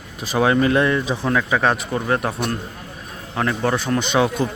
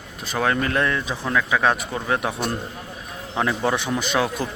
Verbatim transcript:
তো সবাই মিলে যখন একটা কাজ করবে তখন অনেক বড় সমস্যাও খুব